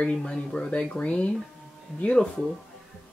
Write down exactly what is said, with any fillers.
Dirty Money, bro. That green, beautiful.